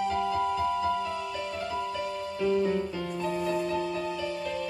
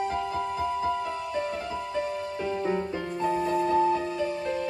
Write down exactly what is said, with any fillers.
(no speech)